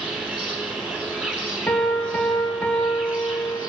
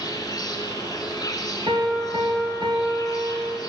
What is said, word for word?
(no speech)